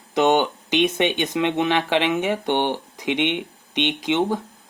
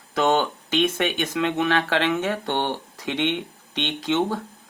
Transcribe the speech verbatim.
तो टी से इसमें गुना करेंगे तो थ्री टी क्यूब